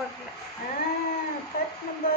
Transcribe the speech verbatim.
Ah, third number.